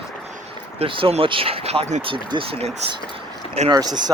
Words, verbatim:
there's so much cognitive dissonance in our society.